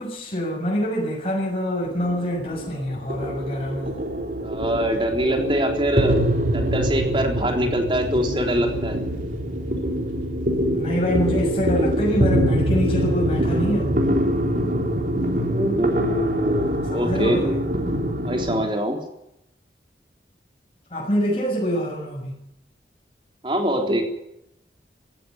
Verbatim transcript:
कुछ मैंने कभी देखा नहीं तो इतना मुझे इंटरेस्ट नहीं है हॉरर वगैरह में। अ, डर नहीं लगता या फिर चद्दर से एक पैर बाहर निकलता है तो उससे डर लगता है? नहीं भाई, मुझे इससे डर लगता है कि मेरे बेड के नीचे तो कोई बैठा नहीं है। समझ रहे ओके हो? भाई, समझ रहा हूँ। आपने देखी है वैसे कोई हॉरर मूवी? हाँ, बहुत ही।